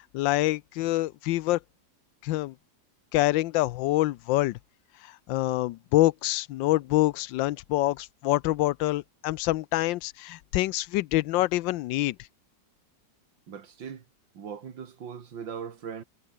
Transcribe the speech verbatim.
like uh, we were uh, carrying the whole world, uh, books, notebooks, lunchbox, water bottle, and sometimes things we did not even need. But still, walking to schools with our friends.